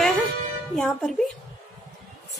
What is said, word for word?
यहाँ पर भी